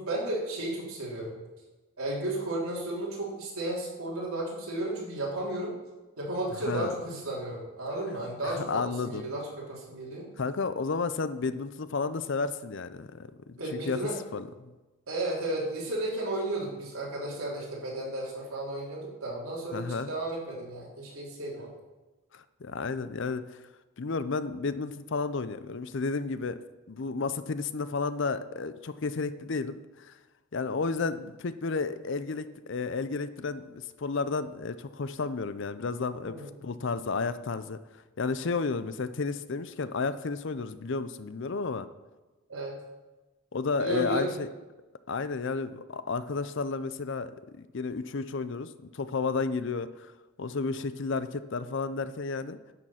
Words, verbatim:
Ben de şeyi çok seviyorum. E, göz koordinasyonunu çok isteyen sporları daha çok seviyorum çünkü yapamıyorum. Yapamadıkça daha çok hırslanıyorum. Anladın mı? Hani daha çok yapasım geliyor, Anladım. daha çok yapasım geliyor. Kanka o zaman sen badminton'u falan da seversin yani. Çünkü yakın Badminton'ı sporlu. evet evet lisedeyken oynuyorduk biz arkadaşlarla işte beden dersine falan oynuyorduk da ondan sonra hiç devam etmedim yani. Keşke gitseydim ama. Ya aynen yani bilmiyorum ben badminton falan da oynayamıyorum. İşte dediğim gibi bu masa tenisinde falan da e, çok yetenekli değilim. Yani o yüzden pek böyle el, gerekt, e, el gerektiren sporlardan e, çok hoşlanmıyorum yani. Biraz daha e, Evet. futbol tarzı, ayak tarzı. Yani şey oynuyoruz mesela tenis demişken ayak tenisi oynuyoruz biliyor musun bilmiyorum ama Evet. o da e, Biliyorum aynı şey biliyorum. aynen yani arkadaşlarla mesela gene üçe üç oynuyoruz. Top havadan geliyor. O sonra böyle şekilli hareketler falan derken yani